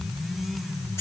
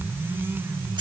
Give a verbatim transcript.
(no speech)